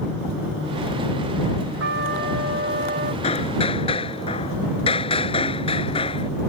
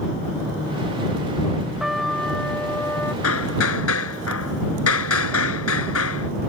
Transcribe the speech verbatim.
(no speech)